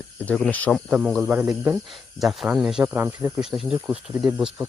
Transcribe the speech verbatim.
যে কোনো সোম অথবা মঙ্গলবারে লিখবেন জাফরান মেশক রামশুলি কৃষ্ণ সিন্ধুর কস্তুরী দিয়ে ভোজপত্র